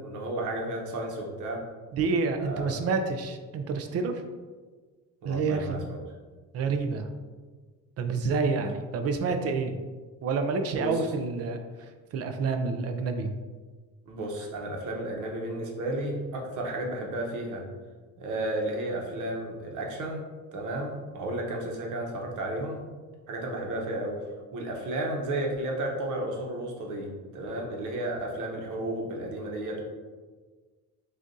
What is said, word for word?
وإن هو حاجة فيها ساينس وبتاع. دقيقة، انت ما سمعتش انترستيلر؟ اللي هي والله ما خ- سمعت. غريبة. طب ازاي يعني؟ طب سمعت ايه؟ ولا مالكش قوي في بص ال... في الافلام الاجنبي؟ بص أنا الأفلام الأجنبي بالنسبة لي أكتر حاجات بحبها فيها آه اللي هي أفلام الأكشن. تمام، وهقول لك كام سلسلة كده أنا اتفرجت عليهم، حاجات أنا بحبها فيها أوي. والأفلام زيك اللي هي بتاعت طابع العصور الوسطى دي، تمام، اللي هي أفلام الحروب القديمة ديت